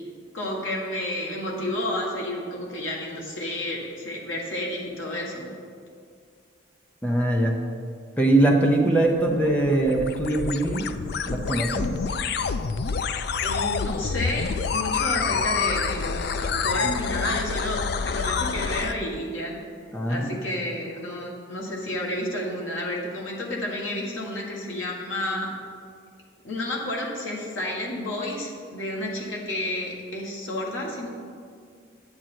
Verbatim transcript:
como que me, me motivó a seguir como que ya viendo series, ver series y todo eso. Ah, ya. Pero ¿y las películas estos de Estudio Ghibli? ¿Las conoces? Eh, no sé mucho acerca de, de los actuales ni nada, solo te comento que veo y ya. Ah, Así que no, no sé si habré visto alguna. A ver, te comento que también he visto una que se llama, no me acuerdo si es Silent Voice, de una chica que es sorda, si